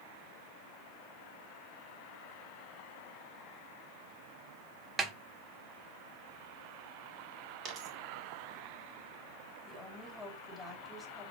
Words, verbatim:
The only hope the doctors have